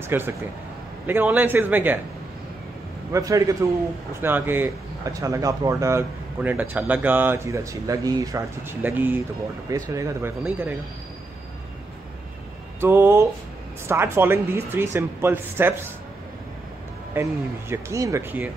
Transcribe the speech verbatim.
कर सकते हैं। लेकिन ऑनलाइन सेल्स में क्या है, वेबसाइट के थ्रू उसने आके अच्छा लगा प्रोडक्ट, कंटेंट अच्छा लगा, चीज़ अच्छी लगी, स्ट्रैटेजी अच्छी लगी तो वो ऑर्डर प्लेस करेगा, तो वैसा नहीं करेगा। तो start following these three simple steps and यकीन रखिए